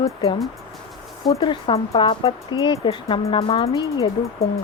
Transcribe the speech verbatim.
कृत्यं पुत्रसम्प्राप्त्यै कृष्णं नमामि यदुपुङ्गवम्।